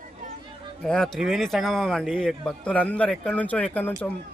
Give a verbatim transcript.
త్రివేణి సంగమం అండి. భక్తులందరూ ఎక్కడి నుంచో ఎక్కడి నుంచో